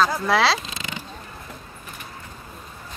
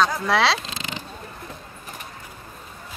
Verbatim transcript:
Delikatne.